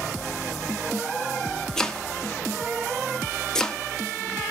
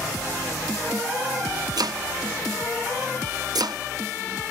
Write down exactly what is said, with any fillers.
(no speech)